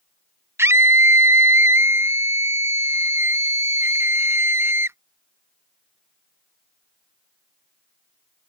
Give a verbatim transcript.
(no speech)